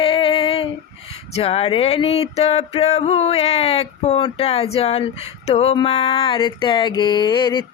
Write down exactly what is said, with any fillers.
ঝরে নিত প্রভু এক ফোঁটা জল তোমার ত্যাগের